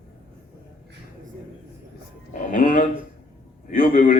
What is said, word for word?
म्हणूनच योग्य वेळी